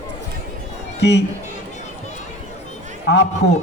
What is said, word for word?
कि आपको